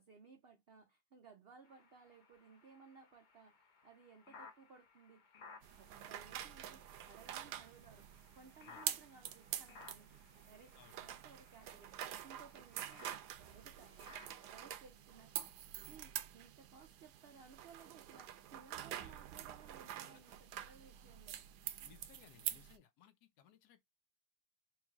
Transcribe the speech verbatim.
Semi పట్ట, గద్వాల్ పట్ట, లేకపోతే ఇంకేమన్నా పట్ట, అది ఎంత తక్కువ పడుతుంది అడుగుతారు. కొంత మాత్రం వాళ్ళు చెప్తాను సరే ఇంత కాస్ట్ చెప్తారు అనుకోలేకపోతున్నా. నిజంగా నిజంగా మనకి గమనించిన